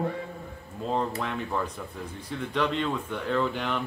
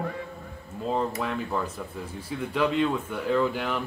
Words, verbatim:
More whammy bar stuff there. So you see the W with the arrow down.